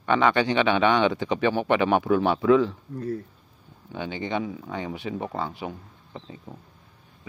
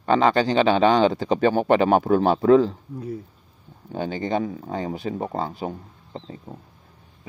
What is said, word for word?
Kan akeh sing kadang-kadang arep dikepyok mok pada mabrul-mabrul. Nggih. Lah niki kan ayo mesin pok langsung seperti itu.